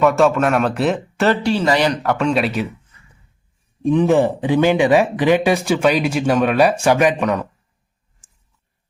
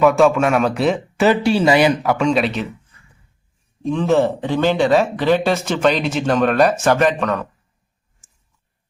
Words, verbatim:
பார்த்தோம் அப்படின்னா நமக்கு தேர்ட்டி நைன் அப்படின்னு கிடைக்குது. இந்த ரிமைண்டரை கிரேட்டஸ்ட் ஃபைவ் டிஜிட் நம்பரில் சப்ராக்ட் பண்ணணும்.